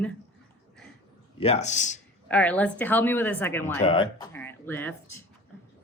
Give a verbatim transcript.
Yes. All right, let's help me with the second one. Okay. All right, lift.